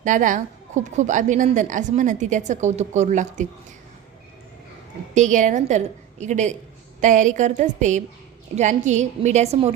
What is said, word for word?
दादा खूप खूप अभिनंदन असं म्हणत ती त्याचं कौतुक करू लागते. ते गेल्यानंतर इकडे तयारी करत असते. जानकी मीडियासमोर